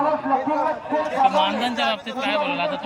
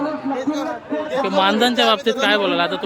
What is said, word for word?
मानधनच्या बाबतीत काय बोलाल आता?